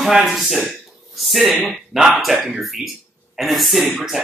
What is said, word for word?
Kinds of sitting. Sitting, not protecting your feet, and then sitting, protecting.